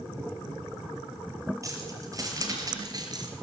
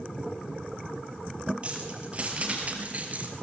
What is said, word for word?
(no speech)